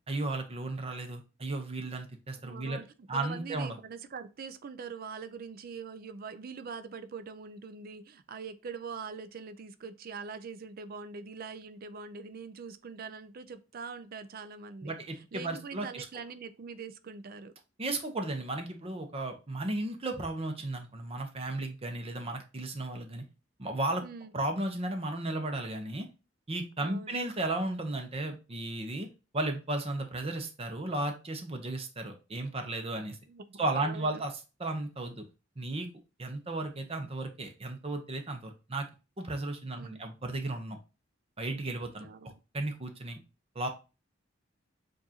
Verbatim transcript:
అయ్యో! ఆళ్ళకి లోన్ రాలేదు. అయ్యో! వీళ్ళు నన్ను తిట్టేస్తారు. ఆ! వీళ్ళ అంతే కొంతమందిది ఉండదు. మనసుకు హత్తేసుకుంటారు. వాళ్ళ గురించి అయ్యో! వ వీళ్ళు బాధపడిపోవటం ఉంటుంది. ఆహ్, ఎక్కడివో ఆలోచనలు తీసుకొచ్చి అలా చేసుంటే బావుండేది. ఇలా అయ్యుంటే బావుండేది. నేను చూసుకుంటానంటూ చెప్తా ఉంటారు చాలామంది. బట్ ఎట్టి లేనిపోని పరిస్థితిలో తలనొప్పులన్నీ చేసుకోకూడదు. నెత్తి మీదేసుకుంటారు. వేసుకోకూడదండి. మనకిప్పుడు ఒక మన ఇంట్లో ప్రాబ్లమ్ వచ్చిందనుకోండి. మన ఫ్యామిలీకి గాని, లేదా మనకు తెలిసిన వాళ్ళకి గాని, మ వాళ్ళకి హ్మ్. ప్రాబ్లమ్ వచ్చిందంటే మనం నిలబడాలి గానీ, ఈ అవును. కంపెనీలతో ఎలా ఉంటుందంటే ఇది వాళ్ళు ఇవ్వాల్సినంత ప్రెషర్ ఇస్తారు. లాస్ట్ చేసి బుజ్జగిస్తారు. ఏం పర్లేదు అనేసి. సో, అలాంటి అవును. వాళ్ళతో అస్సలు అంత వద్దు. నీకు ఎంత వరకైతే అంతవరకే. ఎంత ఒత్తిడైతే అంతవరకు. నాకు ఎక్కువ ప్రెషర్ వచ్చిందనుకోండి హ్మ్. ఎవ్వరి దగ్గర ఉండను. బయటికెళ్ళిపోతాను. అవును. ఒక్కడిని కూర్చొని అలా